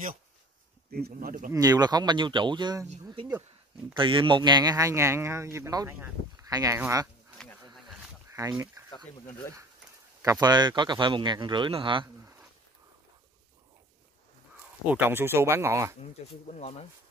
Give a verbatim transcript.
Nhiều. Không nói được đâu. Nhiều là không bao nhiêu trụ chứ. Không tính được. Thì một ngàn hay hai ngàn nói hai ngàn không hả? Hai ngàn. Cà phê một ngàn rưỡi. Cà phê có cà phê một ngàn rưỡi nữa hả? Ừ. Ồ, trồng su su bán ngon à? Ừ, trồng su su bán ngon mà.